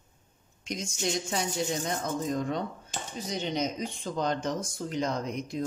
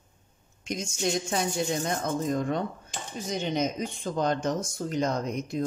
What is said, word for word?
Pirinçleri tencereme alıyorum. Üzerine üç su bardağı su ilave ediyorum.